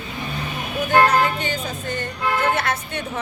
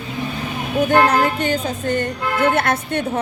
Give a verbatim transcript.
ওদের নামে কেস আছে, যদি আসতে ধরে